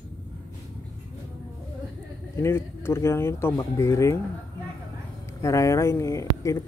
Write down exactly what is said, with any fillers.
Ini kira-kira ini tombak miring. Era-era ini ini